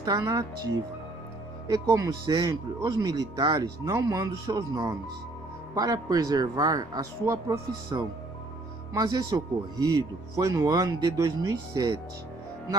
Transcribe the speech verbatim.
está na ativa. E como sempre, os militares não mandam seus nomes, para preservar a sua profissão. Mas esse ocorrido foi no ano de dois mil e sete,